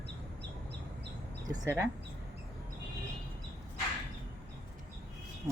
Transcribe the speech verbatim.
చూసారా